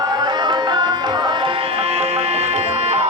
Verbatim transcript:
(no speech)